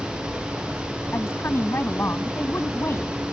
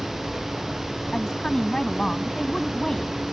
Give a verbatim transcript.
and coming right along, they wouldn't wait.